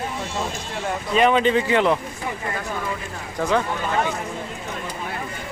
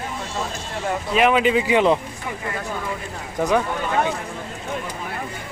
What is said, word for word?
কিয়া মাটি বিক্রি হলো চাচা?